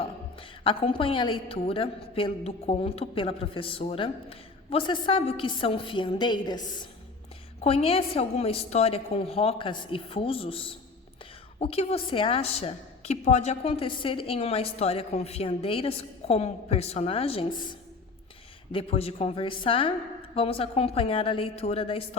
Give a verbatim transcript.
Acompanhe a leitura do conto pela professora. Você sabe o que são fiandeiras? Conhece alguma história com rocas e fusos? O que você acha que pode acontecer em uma história com fiandeiras como personagens? Depois de conversar, vamos acompanhar a leitura da história.